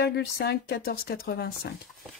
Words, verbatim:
virgule cinq, quatorze quatre-vingt-cinq.